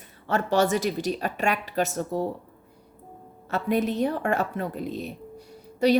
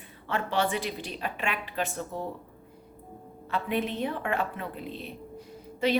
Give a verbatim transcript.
और positivity attract कर सको अपने लिए और अपनों के लिए। तो